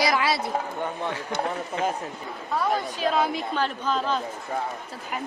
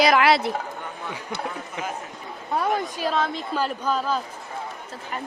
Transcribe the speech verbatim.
غير عادي. هاو السيراميك مع البهارات تطحن.